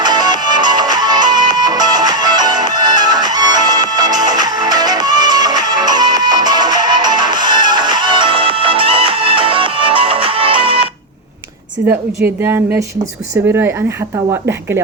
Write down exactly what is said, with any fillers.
sida ujeedaan meeshii isku sawiray ani xataa waa dhaxgalay